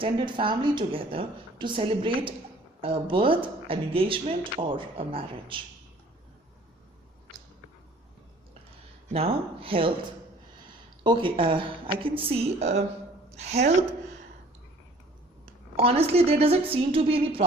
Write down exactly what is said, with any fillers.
extended family together to celebrate a birth, an engagement, or a marriage. Now, health. Okay, uh, I can see uh, health. Honestly, there doesn't seem to be any problem.